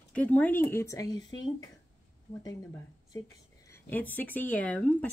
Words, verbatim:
Good morning. It's, I think, what time na ba? six? It's six A M